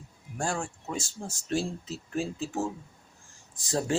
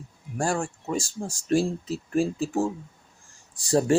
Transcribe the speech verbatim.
Merry Christmas twenty twenty-four. Sabi